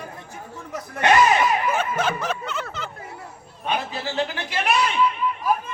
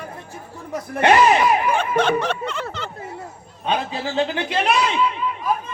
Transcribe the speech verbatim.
चिटकून बसलं. अरे त्यानं लग्न केलंय.